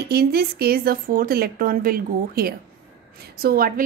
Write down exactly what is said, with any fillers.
In this case, the fourth electron will go here. So what will